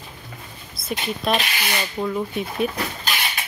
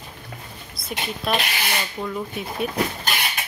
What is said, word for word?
sekitar dua puluh bibit.